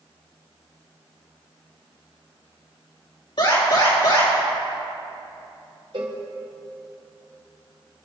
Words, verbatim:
(no speech)